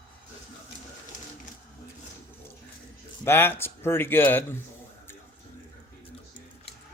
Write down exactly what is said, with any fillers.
That's pretty good.